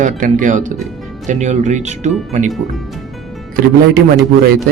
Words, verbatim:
Ten కే అవుతుంది. Then you will reach to Manipur. Triple IT Manipur అయితే